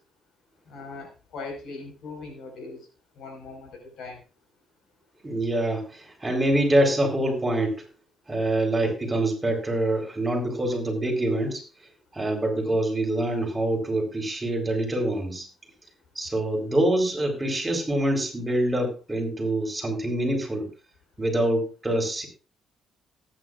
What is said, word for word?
uh, quietly improving your days one moment at a time. Yeah, and maybe that's the whole point. Uh, life becomes better not because of the big events, uh, but because we learn how to appreciate the little ones. So those uh, precious moments build up into something meaningful without us